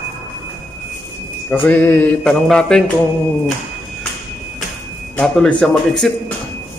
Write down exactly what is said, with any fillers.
Kasi tanong natin kung natuloy siya mag-exit.